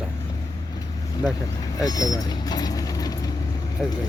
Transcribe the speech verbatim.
দেখেন এই তো গাড়ি এই